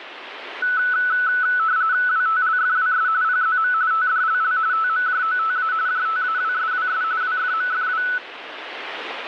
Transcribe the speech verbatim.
(no speech)